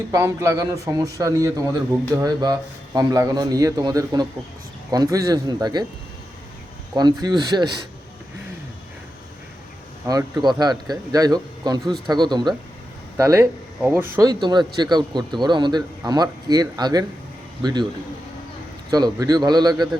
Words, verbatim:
Pump লাগানোর সমস্যা নিয়ে তোমাদের ভুগতে হয় বা পাম্প লাগানো নিয়ে তোমাদের কোনো কনফিউশন থাকে, কনফিউশন আমার একটু কথা আটকায়, যাই হোক কনফিউজ থাকো তোমরা, তাহলে অবশ্যই তোমরা চেক আউট করতে পারো আমাদের আমার এর আগের ভিডিওটি। চলো, ভিডিও ভালো লাগে